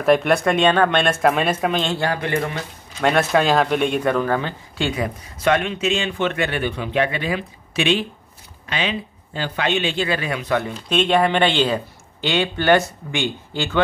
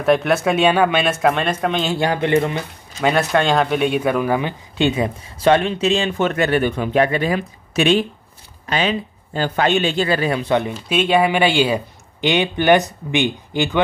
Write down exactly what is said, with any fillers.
है प्लस का लिया ना, माइनस का माइनस का मैं यहीं यहाँ पे ले रहा हूँ, मैं माइनस का यहाँ पे लेके करूँगा मैं, ठीक है। सॉल्विंग थ्री एंड फोर कर रहे हैं, देखो हम क्या कर रहे हैं, थ्री एंड फाइव लेके कर रहे हैं हम सॉल्विंग। थ्री क्या है मेरा, ये है ए प्लस बी इक्वल